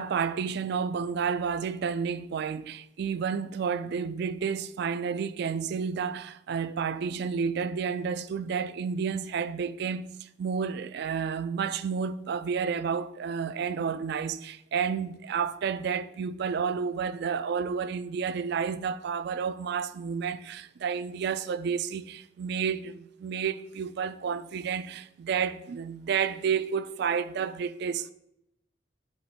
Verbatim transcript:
partition of Bengal was a turning point. Even thought the British finally cancelled the uh, partition later, they understood that Indians had become more, uh, much more aware about uh, and organized. And after that, people all over the all over India realized the power of mass movement. The India Swadeshi made made people confident that that they could fight the British.